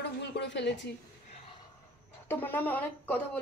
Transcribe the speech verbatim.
ভুল করে ফেলেছি, তোমার নামে অনেক কথা বলে